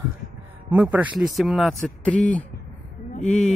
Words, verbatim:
Мы прошли семнадцать три и